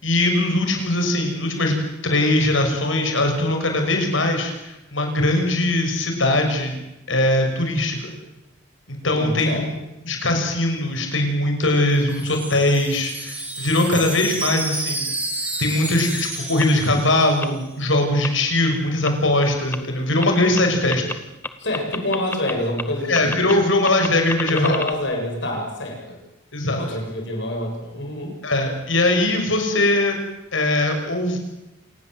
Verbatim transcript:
E nos últimos, assim, nas últimas três gerações, ela se tornou cada vez mais uma grande cidade é, turística. Então tem os cassinos, tem muitas, muitos hotéis, virou cada vez mais assim, tem muitas tipo, corridas de cavalo, jogos de tiro, muitas apostas, entendeu? Virou uma grande cidade de festa. Certo, tipo uma Las Vegas, alguma coisa assim. É, virou, virou uma Las Vegas medieval. Las Vegas, tá, certo. Exato. Uhum. É, e aí você, é, ou,